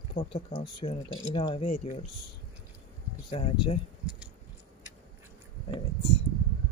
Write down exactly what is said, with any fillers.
portakal suyunu da ilave ediyoruz güzelce. Evet.